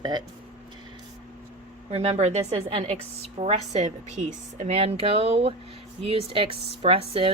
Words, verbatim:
it. Remember, this is an expressive piece. Van Gogh used expressive